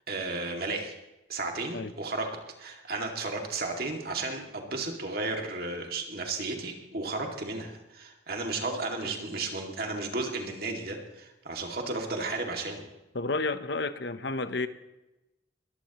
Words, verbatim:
آه، ملاهي ساعتين ايوه. وخرجت. انا اتفرجت ساعتين عشان اتبسط واغير آه، نفسيتي وخرجت منها. انا مش هف... انا مش مش من... انا مش جزء من النادي ده عشان خاطر افضل احارب عشانه. طب رأيك رأيك يا محمد ايه